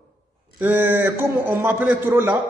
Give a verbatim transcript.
Et comme on m'appelait trop là,